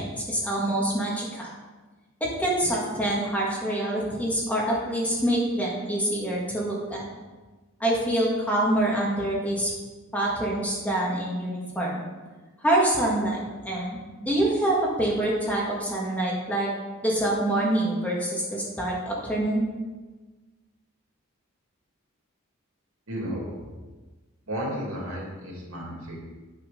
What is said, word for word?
is almost magical. It can soften harsh realities or at least make them easier to look at. I feel calmer under these patterns than in uniform. Harsh sunlight and do you have a favorite type of sunlight like the soft morning versus the start afternoon? You know, morning light is magic.